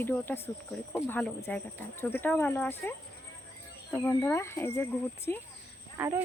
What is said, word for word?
ভিডিওটা শ্যুট করি। খুব ভালো জায়গাটা, ছবিটাও ভালো আসে। তো বন্ধুরা এই যে ঘুরছি, আরও